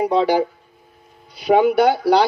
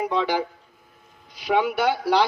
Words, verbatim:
border from the last